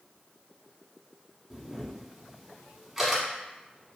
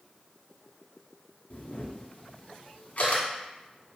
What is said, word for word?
(no speech)